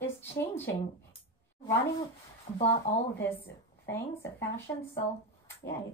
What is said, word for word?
is changing, running about all of his things, fashion. So yeah,